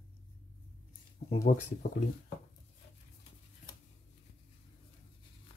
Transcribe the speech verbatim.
On voit que c'est pas collé.